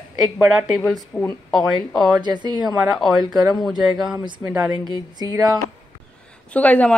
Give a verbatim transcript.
एक बड़ा table spoon oil, और जैसे ही हमारा ऑयल गर्म हो जाएगा हम इसमें डालेंगे जीरा। सो गाइस हमारा